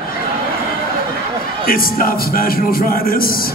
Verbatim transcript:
It stops vaginal dryness.